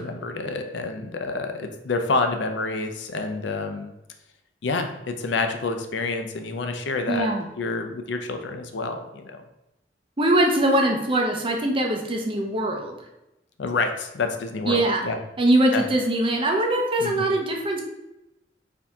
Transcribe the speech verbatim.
remembered it, and, uh, it's they're fond memories, and, um, yeah, it's a magical experience, and you wanna share that with Yeah. your with your children as well, you know? We went to the one in Florida, so I think that was Disney World. Uh, right, that's Disney World, Yeah, yeah. and you went to Yeah. Disneyland. I wonder if there's a Mhm. lotta difference